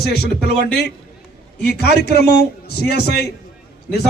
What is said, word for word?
పిలవండి. ఈ కార్యక్రమం సిఎస్ఐ నిజాం